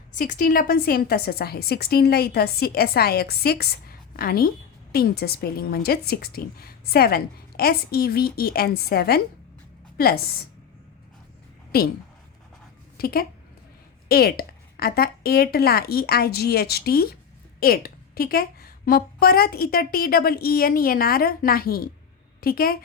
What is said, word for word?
सिक्स्टीनला पण सेम तसंच आहे. सिक्स्टीनला इथं C S I x six आणि टीनचं स्पेलिंग म्हणजेच सिक्स्टीन. सेवन S E V E N सेवन प्लस टीन. ठीक आहे. एट, आता एटला E I G H T eight. ठीक आहे. मग परत इथं टी डबल ई एन येणार नाही. ठीक आहे.